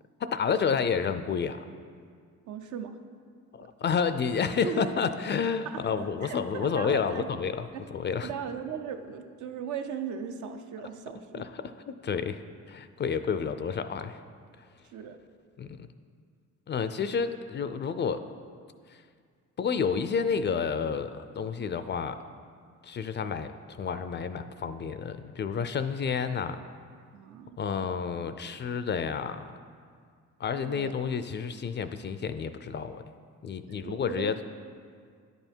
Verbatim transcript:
他打的时候他也是很贵啊。哦，是吗？啊，你呃，无所无所谓了，无所谓了，无所谓了。知道了，但是就是卫生纸是小事了，小事。对，贵也贵不了多少哎。是。嗯，其实如如果不过有一些那个东西的话，其实他买从网上买也蛮方便的，比如说生鲜呐、嗯，吃的呀，而且那些东西其实新鲜不新鲜你也不知道哎。你你如果直接